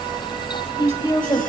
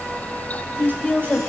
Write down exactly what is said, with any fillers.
Tokyo